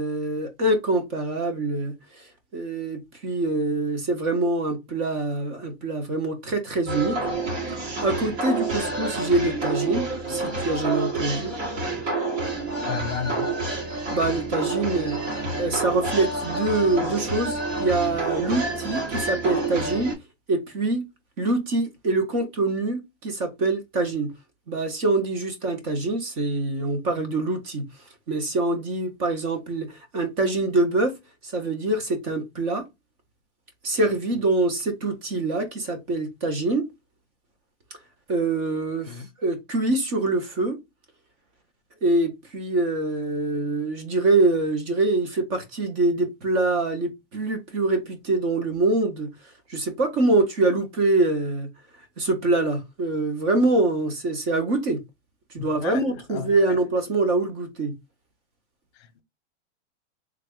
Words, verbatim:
euh, incomparable. Et puis euh, c'est vraiment un plat, un plat vraiment très très unique. À côté du couscous, j'ai le tagine, si tu as jamais entendu. Bah, le tagine, euh, ça reflète deux, deux choses. Il y a l'outil qui s'appelle tagine et puis l'outil et le contenu qui s'appelle tagine. Bah, si on dit juste un tagine, c'est, on parle de l'outil. Mais si on dit par exemple un tagine de bœuf, ça veut dire c'est un plat servi dans cet outil-là qui s'appelle tagine, euh, euh, cuit sur le feu. Et puis, euh, je dirais, euh, je dirais, il fait partie des, des plats les plus, plus réputés dans le monde. Je ne sais pas comment tu as loupé euh, ce plat-là. Euh, vraiment, c'est c'est à goûter. Tu dois Ouais, vraiment trouver un emplacement là où le goûter.